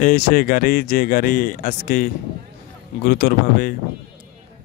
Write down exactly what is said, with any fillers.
এই সেই গাড়ি যে গাড়ি আজকে গুরুতরভাবে